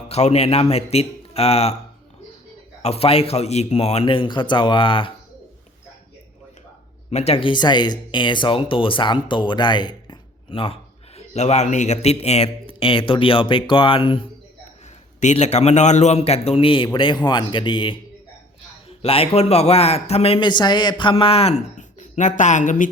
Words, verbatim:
เขาแนะนำให้ติดอ่าเอาไฟเขาอีกหมอหนึ่งเขาจะว่ามันจังสิใส่แอร์สองตัวสามตัวได้เนาะระหว่างนี้ก็ติดแอร์แอร์ตัวเดียวไปก่อนติดแล้วก็มานอนรวมกันตรงนี้ผู้ได้ฮ้อนก็ดีหลายคนบอกว่าทำไมไม่ใช้ผ้าม่านหน้าต่างก็มี